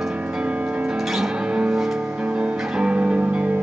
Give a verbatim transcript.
(no speech)